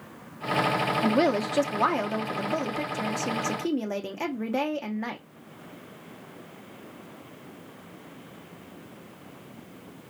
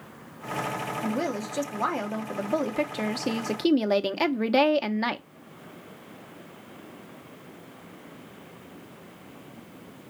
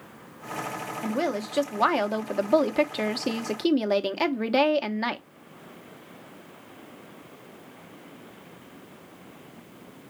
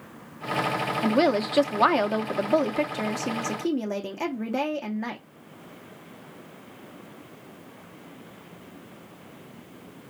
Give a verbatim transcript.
And Will is just wild over the bully pictures he's accumulating every day and night.